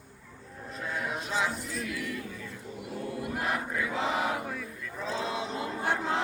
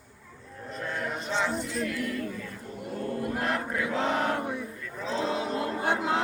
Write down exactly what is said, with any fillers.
Вже час цивільних, у накривавих, вікромом гармат.